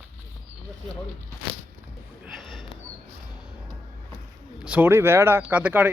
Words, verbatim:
ਸੋਹਣੀ ਵੈੜ ਆ, ਕੱਦ ਕਾਠ